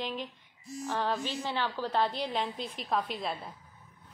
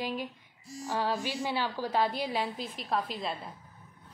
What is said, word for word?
देंगे। विड्थ मैंने आपको बता दिया, लेंथ भी इसकी काफ़ी ज़्यादा है।